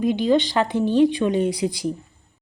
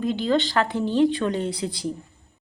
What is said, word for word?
ভিডিওর সাথে নিয়ে চলে এসেছি।